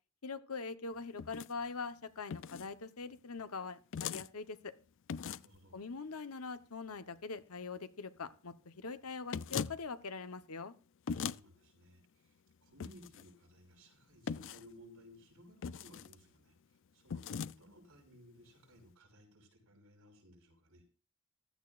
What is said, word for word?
広く影響が広がる場合は、社会の課題と整理するのがわかりやすいです。なるほど。ゴミ問題なら町内だけで対応できるか、もっと広い対応が必要かで分けられますよ。そうなんですね。コミュニティの課題が社会全体の問題に広がることもありますよね。そうなると、どのタイミングで社会の課題として考え直すんでしょうかね。